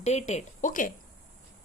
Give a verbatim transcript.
dated. Okay.